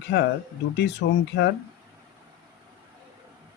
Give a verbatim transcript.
সংখ্যার দুটি সংখ্যার